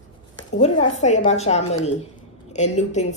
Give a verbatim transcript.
What did I say about y'all money and new things